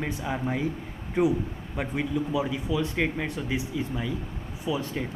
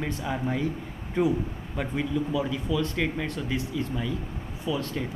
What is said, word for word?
Are my true, but we look about the false statement. So this is my false statement.